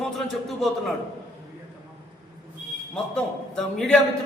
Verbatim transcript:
సంవత్సరం చెప్తూ పోతున్నాడు. మొత్తం మీడియా మిత్రులు